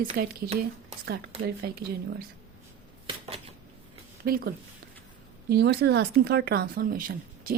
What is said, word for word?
इस गाइड कीजिए, इस कार्ड को क्लैरिफाई कीजिए यूनिवर्स। बिल्कुल, universe is asking for transformation.